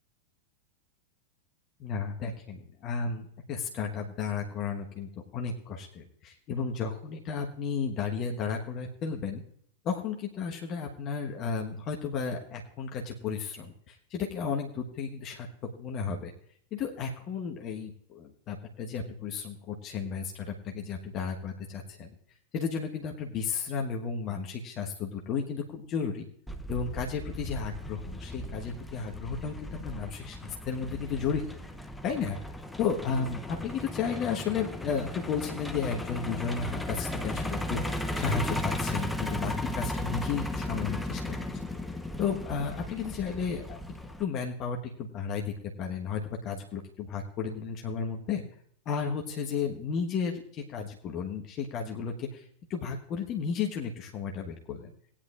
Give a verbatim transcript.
না দেখেন, আম একটা স্টার্টআপ দাঁড়া করানো কিন্তু অনেক কষ্টের এবং যখন এটা আপনি দাঁড়িয়ে দাঁড়া করায় ফেলবেন, তখন কিন্তু আসলে আপনার আম হয়তোবা এখনকার যে পরিশ্রম, সেটাকে অনেক দূর থেকে কিন্তু সার্থক মনে হবে। কিন্তু এখন এই প ব্যাপারটা যে আপনি পরিশ্রম করছেন বা স্টার্টআপটাকে যে আপনি দাঁড়া করাতে চাচ্ছেন, সেটার জন্য কিন্তু আপনার বিশ্রাম এবং মানসিক স্বাস্থ্য দুটোই কিন্তু খুব জরুরি। এবং কাজের প্রতি যে আগ্রহ, সেই কাজের প্রতি আগ্রহটাও কিন্তু আপনার মানসিক স্বাস্থ্যের মধ্যে কিন্তু জড়িত। তাই না? তো আম আপনি কিন্তু চাইলে আসলে আ আপনি বলছিলেন যে এক জন দুই জনের কাছ থেকে আসলে আপনি সাহায্য পাচ্ছেন। কিন্তু বাকি কাজটা নিজেই সামলানোর চেষ্টা করছেন। তো আ আপনি কিন্তু চাইলে আ একটু ম্যান পাওয়ারটা একটু বাড়ায় দেখতে পারেন। হয়তোবা কাজগুলোকে একটু ভাগ করে দিলেন সবার মধ্যে। আর হচ্ছে যে নিজের যে কাজগুলো, ন সেই কাজগুলোকে একটু ভাগ করে দিয়ে নিজের জন্য একটু সময়টা বের করলেন।